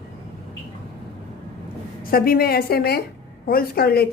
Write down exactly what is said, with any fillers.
सभी में ऐसे में होल्स कर लेती